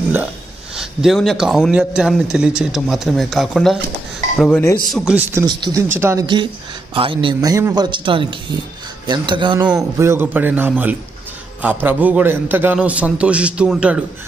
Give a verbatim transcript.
దేవుని యొక్క ఔన్నత్యాన్ని తెలియచేయటం మాత్రమే కాకుండా ప్రభువైన యేసుక్రీస్తును స్తుతించడానికి, ఆయన్ని మహిమపరచడానికి ఎంతగానో ఉపయోగపడే నామాలు. ఆ ప్రభువు కూడా ఎంతగానో సంతోషిస్తూ ఉంటాడు.